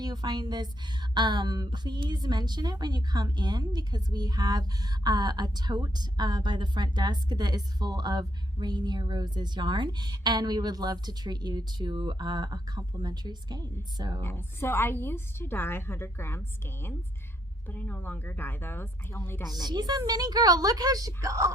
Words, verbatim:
you find this, um, please mention it when you come in, because we have uh, a tote uh, by the front desk that is full of Rainier Roses yarn, and we would love to treat you to uh, a complimentary skein. So, yes. So I used to dye one hundred gram skeins, but I no longer dye those. I only dye minis. She's a mini girl. Look how she goes.